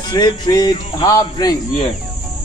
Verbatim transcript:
Straight, straight, hard drink. Yeah.